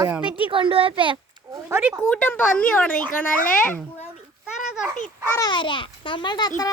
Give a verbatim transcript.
ഹോസ്പിറ്റലിൽ കൊണ്ടുപോയപ്പോ ഒരു കൂട്ടം പന്നി ഓടിക്കണല്ലേ ഇത്ര തൊട്ട് ഇത്ര വരെ നമ്മളുടെ അത്ര